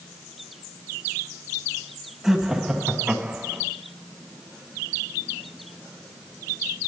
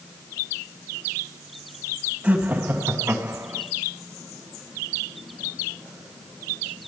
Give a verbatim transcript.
(no speech)